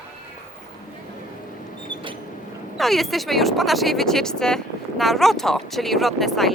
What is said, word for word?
No i jesteśmy już po naszej wycieczce na Roto, czyli Rottnest Island.